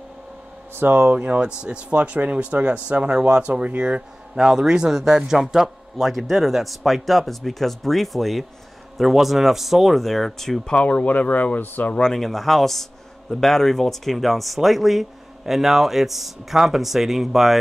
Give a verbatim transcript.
So, you know, it's it's fluctuating. We still got seven hundred watts over here. Now, the reason that that jumped up like it did, or that spiked up, is because briefly there wasn't enough solar there to power whatever I was uh, running in the house. The battery volts came down slightly, and now it's compensating by